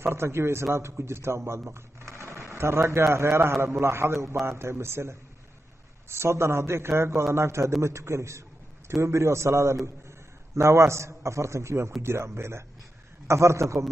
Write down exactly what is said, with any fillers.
fartankii bay islaamta ku jirtaa un baad maqli tan ragga reeraha le mulaaxaday u baahan tahay masala soddon haddii kaga go-da naagta haddama tukanayso toban beri oo salaada nawaas afartankii baan ku jira ambeela afartanko